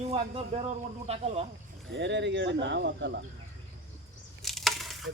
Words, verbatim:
ನೀವು ಹಾಕ್ದವ್ರು ಬೇರೆಯವ್ರು ಹೊಡೆದ್ಬಿಟ್ಟು ಹಾಕಲ್ವಾ? ಬೇರೆಯವರಿಗೆ ಹೇಳಿ ನಾವು ಹಾಕಲ್ಲ.